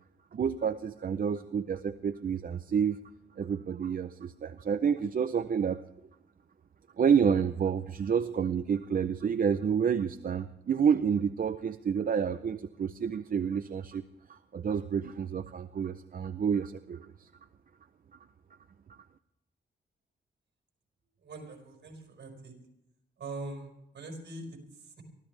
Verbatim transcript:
Both parties can just go their separate ways and save everybody else's time. So I think it's just something that when you're involved, you should just communicate clearly so you guys know where you stand, even in the talking stage, whether you are going to proceed into a relationship or just break things off and go your, and go your separate ways. Wonderful. Thank you for that take. Um, honestly, it's